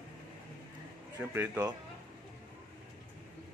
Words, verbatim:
Siyempre ito,